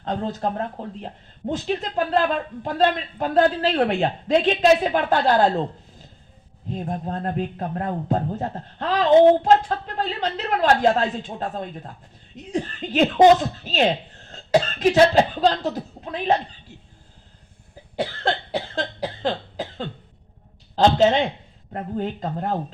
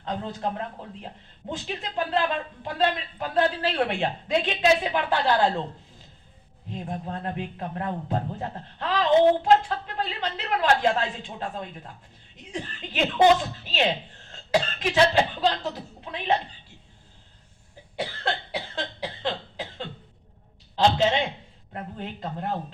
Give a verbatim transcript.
अब रोज कमरा खोल दिया, मुश्किल से पंद्रह पंद्रह मिनट पंद्रह दिन नहीं हुए भैया, देखिए कैसे बढ़ता जा रहा है लोग। हे भगवान, अब एक कमरा ऊपर हो जाता। हाँ, ऊपर छत पे पहले मंदिर बनवा दिया था, ऐसे छोटा सा वही जो था। ये होश नहीं है कि छत पे भगवान को धूप नहीं लगेगी। आप कह रहे हैं प्रभु एक कमरा ऊपर